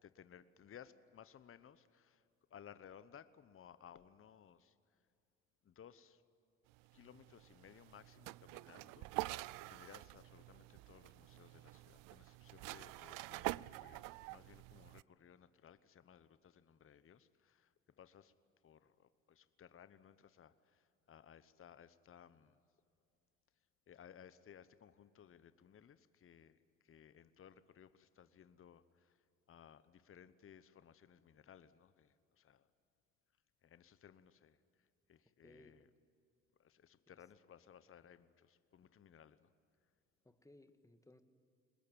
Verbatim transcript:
Te tener- tendrías más o menos a la redonda como a, a unos dos kilómetros y medio máximo caminando. Tendrías absolutamente todos los museos de la ciudad, con excepción de, de- de más bien como un recorrido natural que se llama las Grutas de Nombre de Dios, que pasas por pues, subterráneo, no entras a, a- a esta, a esta, mm, eh, a, a este, a este conjunto de, de túneles que, que en todo el recorrido pues estás viendo ah, diferentes formaciones minerales, ¿no? De, o sea, en esos términos eh, eh, Ok, eh, eh, subterráneos vas a, vas a ver hay muchos, pues, muchos minerales, ¿no? ok, entonces